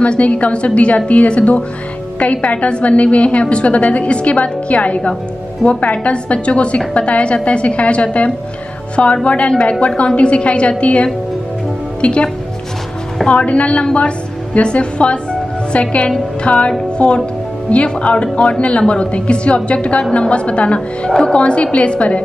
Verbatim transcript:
समझने की कंसेप्ट दी जाती है, जैसे दो कई पैटर्न्स बने हुए हैं, उसके बाद बताया इसके बाद क्या आएगा, वो पैटर्न्स बच्चों को सिख बताया जाता है, सिखाया जाता है। फॉरवर्ड एंड बैकवर्ड काउंटिंग सिखाई जाती है, ठीक है। ऑर्डिनल नंबर्स जैसे फर्स्ट, सेकेंड, थर्ड, फोर्थ, ये ऑर्डिनल नंबर होते हैं। किसी ऑब्जेक्ट का नंबर्स बताना कि वो कौन सी प्लेस पर है,